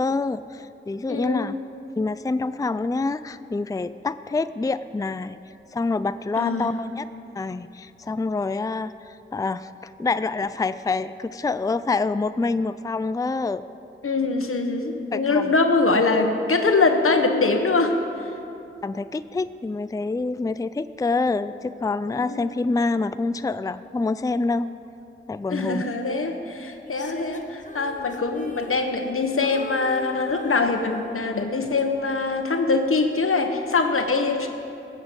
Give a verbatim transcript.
Ơ, ví dụ như là Ừm. mình mà xem trong phòng nhá, mình phải tắt hết điện này, xong rồi bật loa to nhất À. này, xong rồi á, ờ, đại loại là phải phải cực sợ phải ở một mình một phòng cơ. Ừm, Phải lúc cảm đó mới, gọi là, kích thích lên tới đỉnh điểm, đúng hông? cảm thấy kích thích thì mới thấy mới thấy thích cơ, chứ còn nữa xem phim ma mà không sợ là không muốn xem đâu, tại buồn ngủ. Thế á? Thế á, thế á? Ờ, mình cũng mình đang định đi xem, a lúc đầu thì mình, à, định đi xem, a, Thám Tử Kiên trước ấy, xong lại